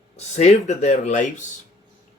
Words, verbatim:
saved their lives